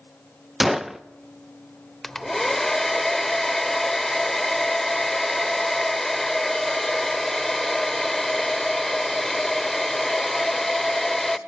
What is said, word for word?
(no speech)